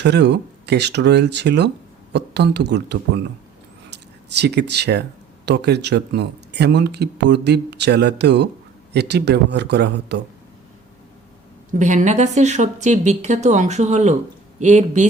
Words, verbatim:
মিশরেও castor oil ছিল অত্যন্ত গুরুত্বপূর্ণ। চিকিৎসা, ত্বকের যত্ন, এমনকি প্রদীপ জ্বালাতেও এটি ব্যবহার করা হতো। ভেন্না গাছের সবচেয়ে বিখ্যাত অংশ হল এর বীজ